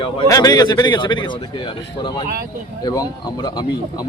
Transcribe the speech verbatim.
হ্যাঁ বেরিয়ে গেছে বেরিয়ে গেছে বেরিয়ে গেছে ওদেরকে অ্যারেস্ট করা হয় এবং আমরা আমি